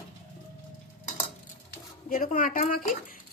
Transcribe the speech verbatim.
যেরকম আটা মাখি